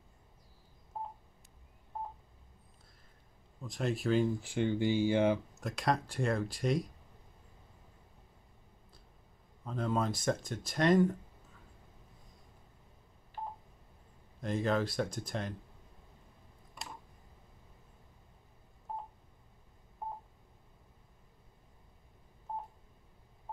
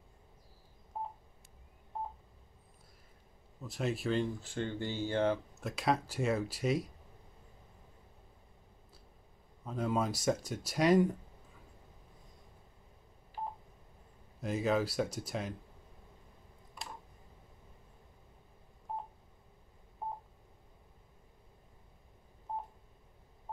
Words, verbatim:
We'll take you into the uh, the cat T O T. I know mine's set to ten. There you go, set to ten.